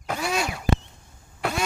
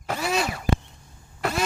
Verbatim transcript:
(no speech)